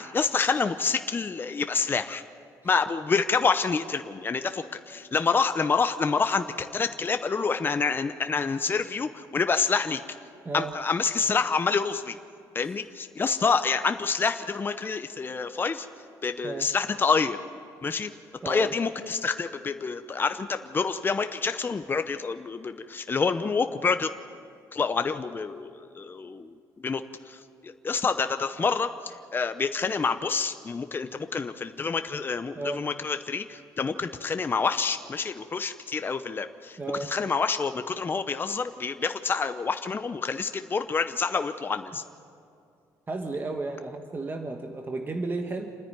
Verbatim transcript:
يا اسطى خلى موتوسيكل يبقى سلاح، ما بيركبوا عشان يقتلهم يعني. ده فكك. لما راح لما راح لما راح عند ثلاث كلاب قالوا له احنا هن... احنا هنسيرفيو ونبقى سلاح ليك، قام ماسك السلاح عمال يرقص بيه، فاهمني يا اسطى؟ يعني عنده سلاح في ديفل ماي كراي خمسة، السلاح ده طاقيه ماشي. الطاقيه دي ممكن تستخدم ب... ب... عارف انت بيرقص بيها مايكل جاكسون، بيقعد يط... ب... ب... اللي هو المون ووك، وبيقعد يطلقوا عليهم وب... بينط يا اسطى. ده, ده ده في مره بيتخانق مع بوس. ممكن انت ممكن في الديفل ماي ديفل ماي كراي ثلاثة انت ممكن تتخانق مع وحش ماشي. الوحوش كتير قوي في اللعبه، ممكن تتخانق مع وحش هو من كتر ما هو بيهزر بياخد ساعه وحش منهم ويخليه سكيت بورد ويقعد يتزحلق ويطلع على الناس. هزلي قوي يعني. حاسس اللعبه هتبقى. طب الجيم بلاي حلو؟